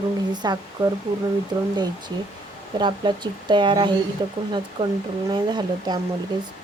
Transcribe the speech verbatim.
ही साखर पूर्ण वितळून द्यायची. तर आपला चिक तयार आहे. इथं कोणाच कंट्रोल नाही झालं त्यामुळे